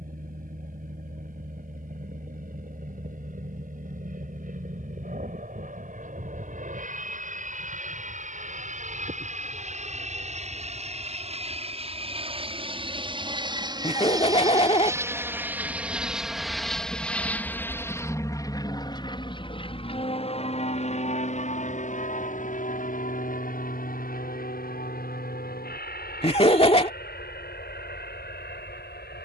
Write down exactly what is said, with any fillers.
Hehehehe